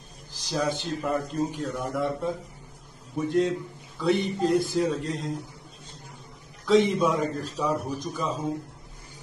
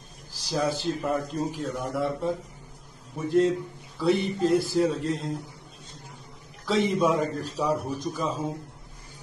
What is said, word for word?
सियासी पार्टियों के राडार पर मुझे कई पेज से लगे हैं, कई बार गिरफ्तार हो चुका हूं।